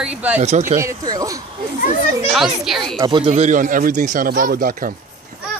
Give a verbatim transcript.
But That's okay. You made it through. That was scary. I put the video on everything Santa Barbara dot com.